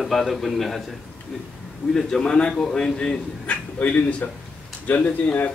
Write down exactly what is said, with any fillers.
बाधक बनिरहेको छ उहिले जमानाको ऐन चाहिँ अहिले नै छ जसले चाहिँ यहाँ